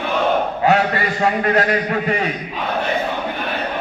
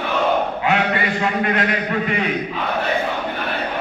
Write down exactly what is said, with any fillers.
ভারতের সংবিধানের প্রতি